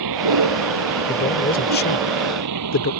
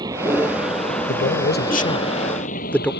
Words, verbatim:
The door wasn't shut. The door